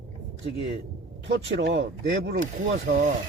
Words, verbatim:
저기 토치로 내부를 구워서